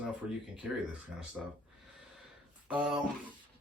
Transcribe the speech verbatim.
enough where you can carry this kind of stuff. Um,